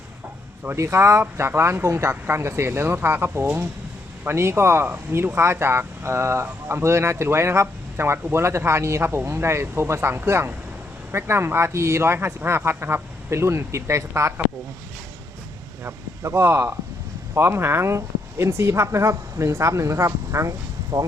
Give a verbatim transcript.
สวัสดีครับจากร้านกงจักรการเกษตรเรืองนกทาครับผมวันนี้ก็มีลูกค้าจากอำเภอนาจรวยนะครับจังหวัดอุบลราชธานีครับผมได้โทรมาสั่งเครื่องแมกนัม อาร์ ที หนึ่งร้อยห้าสิบห้า พัทนะครับเป็นรุ่นติดไดสตาร์ทครับผมนะครับแล้วก็พร้อมหาง เอ็น ซี พัทนะครับหนึ่งสามหนึ่งนะครับหางของ